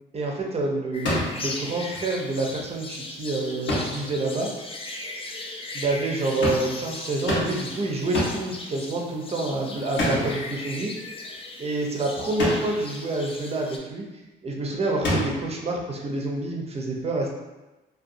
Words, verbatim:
Et en fait, euh, le, le grand frère de la personne qui, qui euh, vivait là-bas, il avait genre euh, quinze seize ans, et du coup il jouait tout, quasiment tout le temps à, à, à, à chez lui. Et c'est la première fois que je jouais à ce jeu-là avec lui. Et je me souviens avoir fait des cauchemars parce que les zombies me faisaient peur.